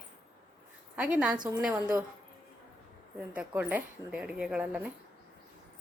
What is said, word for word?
ಹಾಗೆ ನಾನು ಸುಮ್ಮನೆ ಒಂದು ಇದನ್ನು ತಕ್ಕೊಂಡೆ ನೋಡಿ, ಅಡುಗೆಗಳಲ್ಲೇ